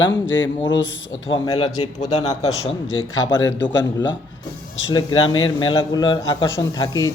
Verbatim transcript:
যে মরুচ অথবা মেলার যে প্রধান আকর্ষণ যে খাবারের দোকানগুলো, আসলে গ্রামের মেলাগুলোর আকর্ষণ থাকে